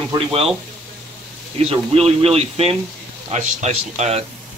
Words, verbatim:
pretty well. These are really, really thin. I, I, uh,